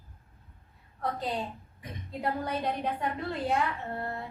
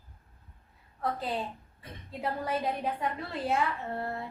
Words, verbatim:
Oke, kita mulai dari dasar dulu ya. Uh,